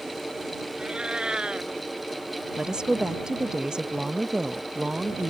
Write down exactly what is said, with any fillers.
Let us go back to the days of long ago, long